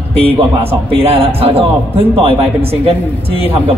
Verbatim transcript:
ปีกว่าๆสองปีได้แล้วแล้วก็เพิ่งปล่อยไปเป็นซิงเกิลที่ทำกับ